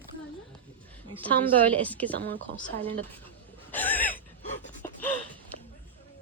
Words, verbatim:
Tam böyle eski zaman konserlerinde